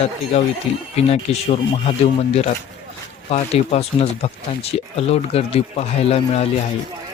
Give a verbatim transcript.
तातेगाव येथील पिनाकेश्वर महादेव मंदिरात पहाटेपासूनच भक्तांची अलोट गर्दी पाहायला मिळाली आहे.